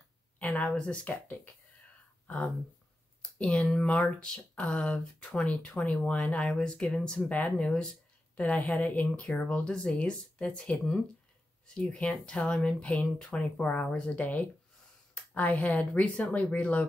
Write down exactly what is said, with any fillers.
and I was a skeptic. Um, in March of twenty twenty-one, I was given some bad news that I had an incurable disease that's hidden, so you can't tell I'm in pain twenty-four hours a day. I had recently relocated